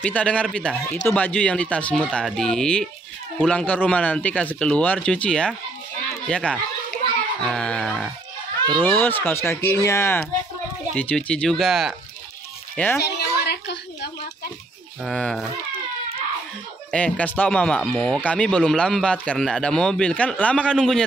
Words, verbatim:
Pita, dengar Pita. Itu baju yang di tasmu tadi. Pulang ke rumah nanti kasih keluar cuci ya. Ya Kak. Nah, terus kaos kakinya dicuci juga. Ya. Nah. Eh, kasih tahu mamamu, kami belum lambat karena ada mobil. Kan lama kan nunggunya.